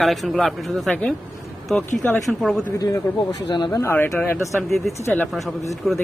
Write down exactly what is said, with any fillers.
কালেকশনগুলো আপডেট হতে থাকে। তো কি কালেকশন পরবর্তী ভিডিও করবো অবশ্যই জানাবেন, আর এটার অ্যাড্রেসটা আমি দিয়ে দিচ্ছি, চাইলে আপনারা সবাই ভিজিট করে